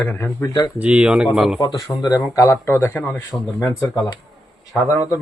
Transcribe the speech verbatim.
দেখেন হ্যান্ড ফিলটা জি অনেক ভালো, কত সুন্দর এবং কালারটাও দেখেন অনেক সুন্দর, মেন্সের কালার। সাধারণত